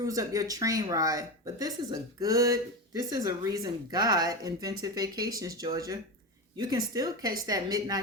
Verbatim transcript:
screws up your train ride. But this is a good, this is a reason God invented vacations, Georgia. You can still catch that midnight